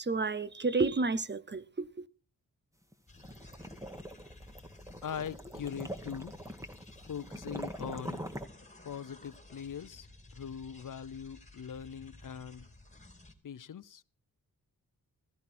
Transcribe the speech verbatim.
So I curate my circle. I curate too, focusing on positive players who value learning and patience.